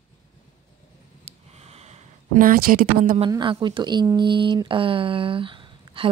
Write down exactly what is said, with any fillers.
Nah, jadi teman-teman, aku itu ingin uh,